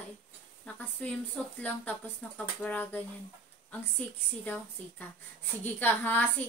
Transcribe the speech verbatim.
Naka-swimsuit lang tapos naka-bra ganyan. Ang sexy daw. Sige ka. Sige ka ha. Sige.